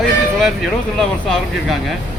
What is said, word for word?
ஆயிரத்தி தொள்ளாயிரத்தி எழுபத்தி ரெண்டாம் வருஷம் ஆரம்பிச்சிருக்காங்க.